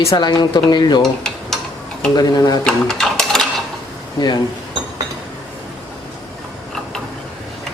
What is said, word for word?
Isa lang yung tornilyo. Tanggalin na natin. Ayan.